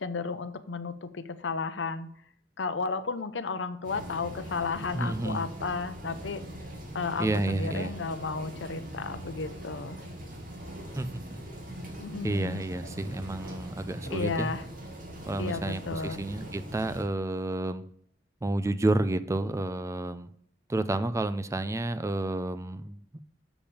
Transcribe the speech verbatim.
cenderung untuk menutupi kesalahan. Kal walaupun mungkin orang tua tahu kesalahan Mhm aku mhm. apa, tapi, eee, aku Iya iya sendiri iya. nggak mau cerita, begitu. Iya iya sih, emang agak sulit ya, Iya. kalau Iya, misalnya betul. posisinya kita, mmm, mau jujur gitu, mmm, terutama kalau misalnya, mmm